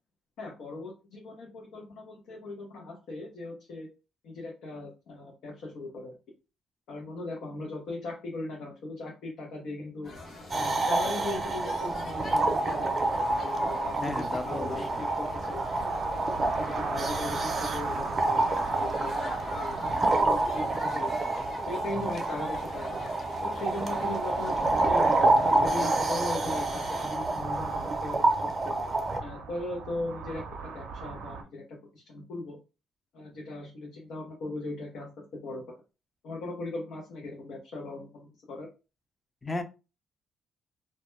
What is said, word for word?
হ্যাঁ, পরবর্তী জীবনের পরিকল্পনা বলতে পরিকল্পনা আছে যে হচ্ছে নিজের একটা আহ, ব্যবসা শুরু করা আর কি। কারণ বন্ধু দেখো, আমরা যতই চাকরি করি না কেন, শুধু চাকরির টাকা দিয়ে কিন্তু মানে স্যালারি দিয়ে কিন্তু একটু মানে সংসার চলে যাবে এরকম না। যে হ্যাঁ হ্যাঁ, তা তো ভালো ভালো অবশ্যই। ট্রিট করতেছে, সবকিছু ভালো করে রিসিভ করে যাচ্ছে, তারপরে আহ, ভালো ট্রিট দিতেছে, সেক্ষেত্রে কিন্তু অনেক টাকা পয়সা পাওয়া যায়। তো সেই জন্য আসলে যত ইয়ে আর কি, যদি বড় যে সবকিছু যদি সমাধান দিতে পারছে, আহ, তাহলে তো নিজের একটা ব্যবসা বা নিজের একটা প্রতিষ্ঠান খুলবো। আহ, যেটা আসলে চিন্তা ভাবনা করবো যে ওইটাকে আস্তে আস্তে বড় করা। তোমার কোনো পরিকল্পনা আছে নাকি এরকম ব্যবসা বা অন্য কোনো কিছু করার? হ্যাঁ,